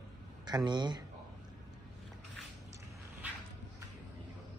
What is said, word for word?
คันนี้